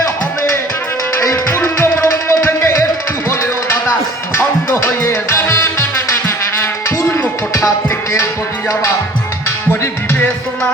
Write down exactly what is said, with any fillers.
হবে এই পূর্ণ ব্রহ্ম থেকে একটু হলেও দাদা খণ্ড হয়ে যায়। পূর্ণ কোঠা থেকে যদি আবার করি বিবেচনা